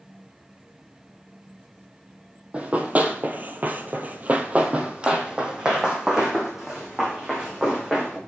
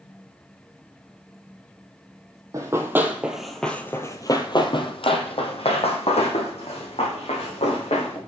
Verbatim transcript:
(no speech)